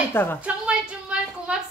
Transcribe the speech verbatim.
이따가 정말 정말 고맙습니다.